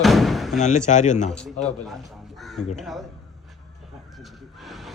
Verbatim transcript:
നല്ല ചാരി വന്നാ ആയിക്കോട്ടെ.